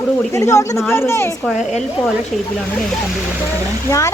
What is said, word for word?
കൂടെ കൂടി കഴിഞ്ഞാൽ നാല് വശം സ്ക്വയർ എൽ പോലെ ഷേപ്പിലാണ് ഞാൻ കണ്ടുപിടിക്കുന്നത്.